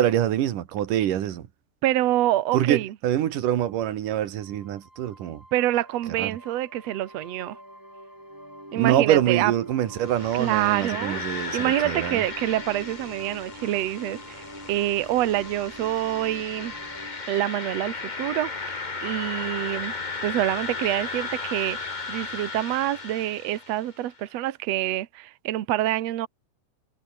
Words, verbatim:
hablarías a ti misma? ¿Cómo te dirías eso? Pero, ok, Porque también es mucho trauma para una niña verse a sí misma en el futuro, como, pero la qué raro. convenzo de que se lo soñó. No, pero muy Imagínate, ah, duro convencerla, no, no, no se claro, convence, se lo imagínate que, que le apareces a medianoche y le dices, eh, hola, yo soy la Manuela del futuro y pues solamente quería decirte que disfruta más de estas otras personas que en un par de años no